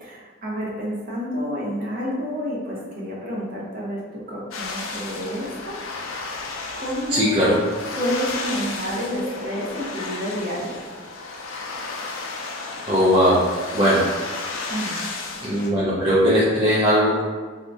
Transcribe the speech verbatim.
A ver, pensando en algo y pues quería preguntarte a ver tú qué opinas sobre esto. Sí, ¿Cómo claro. sueles manejar el estrés en tu vida diaria? Oh, wow. Bueno, Ujú. mm, bueno, creo que el estrés es algo